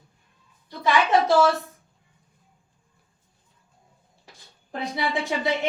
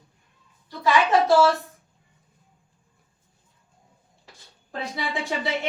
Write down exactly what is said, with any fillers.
तू काय करतोस? प्रश्नार्थक शब्द